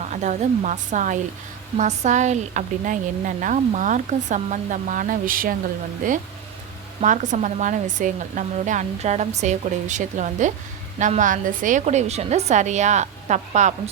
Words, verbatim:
அதாவது மசாயில். மசாயில் அப்படின்னா என்னென்னா, மார்க்க சம்பந்தமான விஷயங்கள் வந்து மார்க்க சம்பந்தமான விஷயங்கள் நம்மளுடைய அன்றாடம் செய்யக்கூடிய விஷயத்தில் வந்து நம்ம அந்த செய்யக்கூடிய விஷயம் வந்து சரியா தப்பா அப்படின்னு